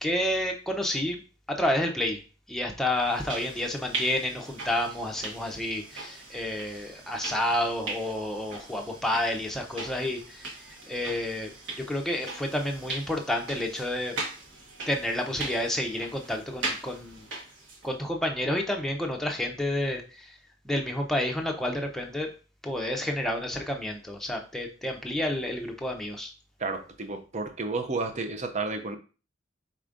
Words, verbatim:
que conocí a través del Play. Y hasta, hasta hoy en día se mantiene, nos juntamos, hacemos así eh, asados o, o jugamos pádel y esas cosas. Y eh, yo creo que fue también muy importante el hecho de tener la posibilidad de seguir en contacto con, con, con tus compañeros y también con otra gente de, del mismo país con la cual de repente podés generar un acercamiento. O sea, te, te amplía el, el grupo de amigos. Claro, tipo, porque vos jugaste esa tarde con